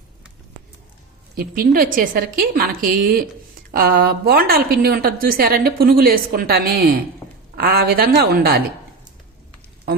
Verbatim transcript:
ఈ పిండి వచ్చేసరికి మనకి బోండాల పిండి ఉంటుంది చూసారండి, పునుగులు వేసుకుంటామే ఆ విధంగా ఉండాలి.